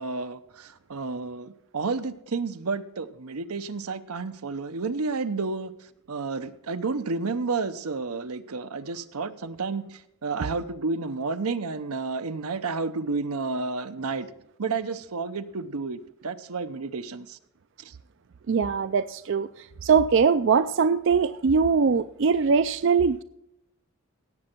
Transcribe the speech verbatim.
uh, uh, all the things, but uh, meditations I can't follow. Evenly I do uh, I don't remember. So, like uh, I just thought sometime uh, I have to do in the morning, and uh, in night I have to do in uh, night, but I just forget to do it. That's why meditations. Yeah, that's true. So, okay, what's something you irrationally